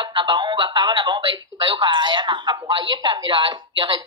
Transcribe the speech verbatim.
na bango ba parents na bango ba ebi ba yoka ya na ka pour aye famille ya